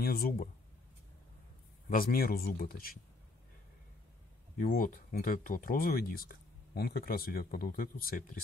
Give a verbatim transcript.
зуба, размеру зуба точнее. И вот, вот этот вот розовый диск, он как раз идет под вот эту цепь.